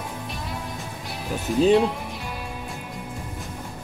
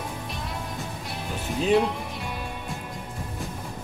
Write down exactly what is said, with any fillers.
Tá subindo.